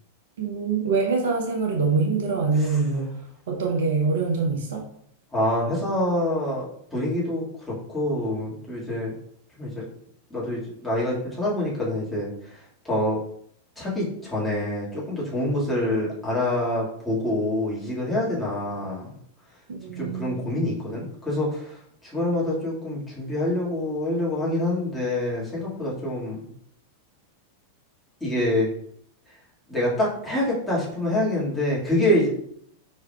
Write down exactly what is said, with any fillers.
음, 왜 회사 생활이 너무 힘들어? 아니면 뭐 어떤 게 어려운 점이 있어? 아, 회사 분위기도 그렇고, 또 이제, 좀 이제, 나도 이제 나이가 좀 차다 보니까는 이제 더 차기 전에 조금 더 좋은 곳을 알아보고 이직을 해야 되나, 지금 좀 그런 음, 고민이 있거든. 그래서 주말마다 조금 준비하려고 하려고 하긴 하는데, 생각보다 좀 이게 내가 딱 해야겠다 싶으면 해야겠는데, 그게